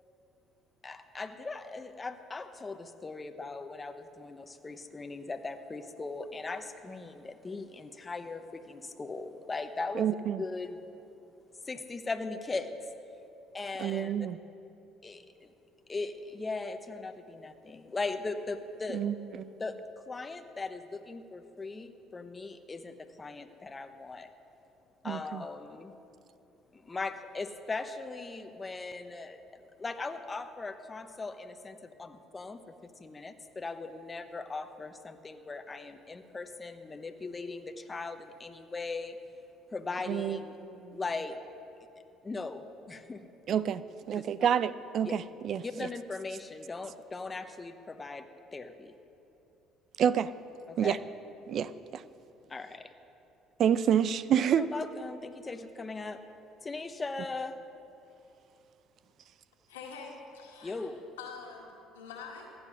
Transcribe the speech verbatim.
I, I did. I, I've, I've told the story about when I was doing those free screenings at that preschool, and I screened the entire freaking school. Like that was mm-hmm. a good sixty, seventy kids, and mm-hmm. it, it, yeah, it turned out to be nothing. Like the the the, mm-hmm. the client that is looking for free for me isn't the client that I want. Okay. Um, my especially when. Like, I would offer a consult in a sense of on the phone for fifteen minutes, but I would never offer something where I am in person, manipulating the child in any way, providing, like, no. Okay, okay, got it. Okay, yes. Give them yes. information. Don't don't actually provide therapy. Okay, okay? yeah, yeah, yeah. All right. Thanks, Nash. You're welcome. Thank you, Tasia, for coming up. Tanisha. Hey, hey. Yo. Um, my